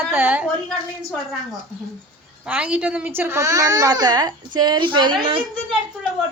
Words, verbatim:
பொரிகடலைன்னு சொல்றாங்க. வாங்கிட்டு வந்து மிச்சர் கொட்டலான்னு பார்த்தேன். சரி பெரியமா